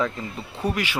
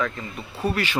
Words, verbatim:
কিন্তু খুবই সুন্দর।